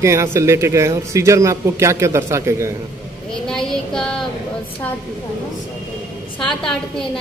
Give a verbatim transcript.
यहाँ से लेके गए हैं और सीजर में आपको क्या क्या दर्शा के गए हैं? एन आई ए का सात सात आठ के